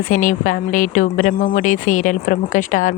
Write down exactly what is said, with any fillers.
cine family to Brahmamudi serial ప్రముఖ star